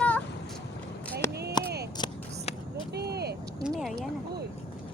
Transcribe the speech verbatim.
Kaini. Ruby. Ini Ariana. Uy.